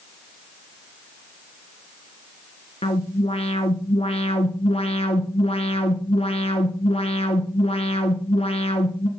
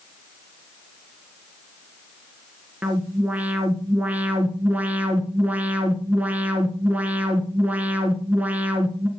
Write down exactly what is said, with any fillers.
(no speech)